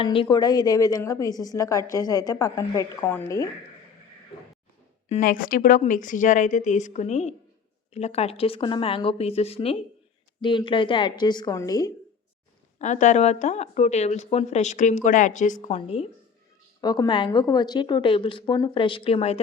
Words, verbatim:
అన్నీ కూడా ఇదే విధంగా పీసెస్లో కట్ చేసి అయితే పక్కన పెట్టుకోండి. నెక్స్ట్ ఇప్పుడు ఒక మిక్సీ జార్ అయితే తీసుకుని ఇలా కట్ చేసుకున్న మ్యాంగో పీసెస్ని దీంట్లో అయితే యాడ్ చేసుకోండి. ఆ తర్వాత two table spoon fresh cream కూడా యాడ్ చేసుకోండి. ఒక మ్యాంగోకి వచ్చి two table spoon fresh cream అయితే